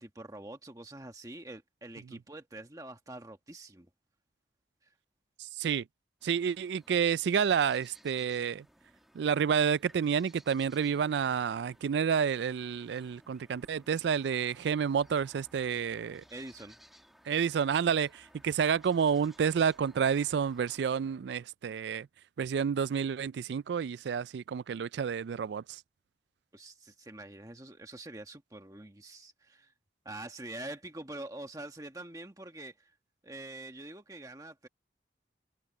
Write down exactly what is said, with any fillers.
tipo robots o cosas así, el, el Ujú. equipo de Tesla va a estar rotísimo. Sí, sí, y, y que siga la, este, la rivalidad que tenían y que también revivan a, a quién era el, el, el contrincante de Tesla, el de G M Motors, este Edison. Edison, ándale, y que se haga como un Tesla contra Edison versión, este, versión dos mil veinticinco y sea así como que lucha de, de robots. Pues, ¿se, se imaginas eso? Eso sería súper... uy, s- Ah, sería épico, pero, o sea, sería también porque eh, yo digo que gana